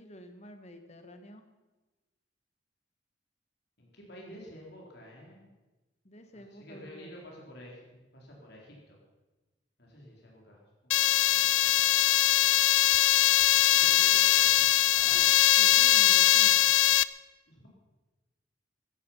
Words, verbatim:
el mar Mediterráneo. ¿En qué país desemboca, eh? Sé que Desemboca el el Río Nilo Nilo. pasa por, Egi- pasa por Egipto. No sé si desemboca, supongo que sí. Yo creo que por Egipto. A ver. El río Nilo, sí.